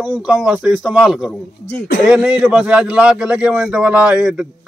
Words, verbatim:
ਕੰਮ ਵਾਸਤੇ इस्तेमाल करूँ ये नहीं जो बस आज ला के लगे हुए तो वाला